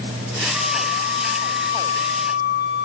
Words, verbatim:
(no speech)